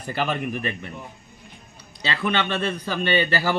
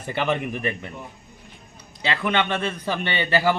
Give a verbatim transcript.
খাবার কিন্তু দেখবেন। এখন আপনাদের সামনে দেখাবো